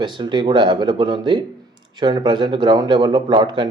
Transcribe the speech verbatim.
Facility కూడా available ఉంది. చూడండి ప్రజెంట్ గ్రౌండ్ లెవెల్లో ప్లాట్